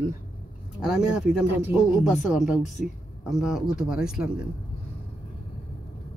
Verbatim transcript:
আর আমি হাফিজ আমরা ও ও বাসা আমরা উঠছি আমরা উগতে পারাইছিলাম যেন